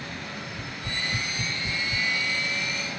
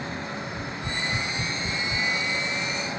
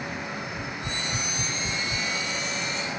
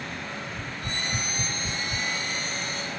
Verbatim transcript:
(no speech)